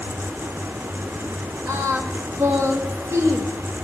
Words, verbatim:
Apple seed.